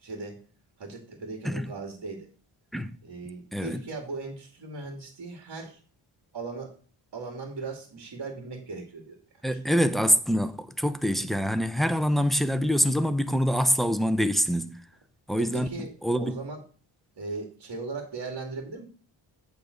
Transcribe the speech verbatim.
şeyde Hacettepe'deyken Gazi'deydi. Ee, Evet. ya bu endüstri mühendisliği her alanı alandan biraz bir şeyler bilmek gerekiyor diyor yani. E- Evet aslında çok değişik yani hani her alandan bir şeyler biliyorsunuz ama bir konuda asla uzman değilsiniz. O E yüzden peki o olabilir. zaman e, şey olarak değerlendirebilir mi?